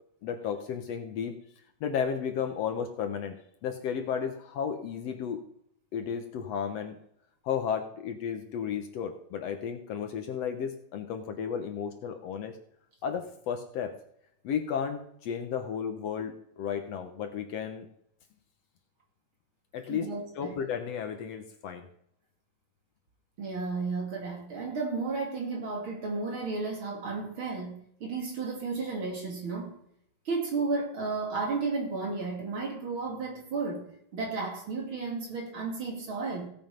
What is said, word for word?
The toxins sink deep, the damage become almost permanent. The scary part is how easy to it is to harm and how hard it is to restore. But I think conversation like this, uncomfortable, emotional, honest, are the first steps. We can't change the whole world right now, but we can at least Yes, stop I pretending everything is fine. Yeah, yeah, correct. And the more I think about it, the more I realize how unfair it is to the future generations, you know. Kids who were, uh, aren't even born yet might grow up with food that lacks nutrients, with unsafe soil,